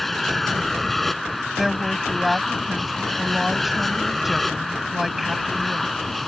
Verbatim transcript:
There were throughout the country a large number of gentlemen like Captain York.